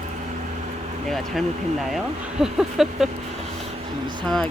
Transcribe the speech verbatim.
내가 잘못했나요? 이상하게